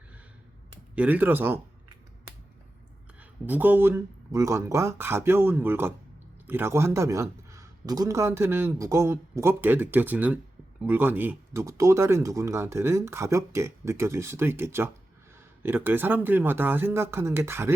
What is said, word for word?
예를 들어서 무거운 물건과 가벼운 물건이라고 한다면 누군가한테는 무거, 무겁게 느껴지는 물건이 누구, 또 다른 누군가한테는 가볍게 느껴질 수도 있겠죠. 이렇게 사람들마다 생각하는 게 다를